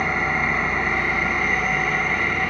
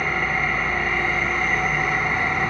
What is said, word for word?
(no speech)